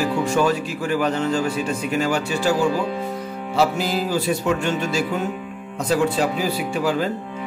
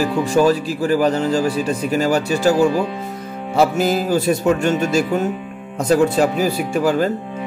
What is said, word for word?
খুব সহজ কি করে বাজানো যাবে সেটা শিখে নেওয়ার চেষ্টা করব। আপনি শেষ পর্যন্ত দেখুন, আশা করছি আপনিও শিখতে পারবেন।